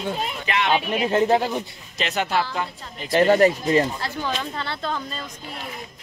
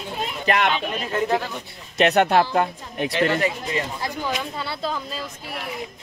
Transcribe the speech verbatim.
क्या आपने भी खरीदा था कुछ? कैसा था आपका एक्सपीरियंस? आज मोहर्रम था ना, तो हमने उसकी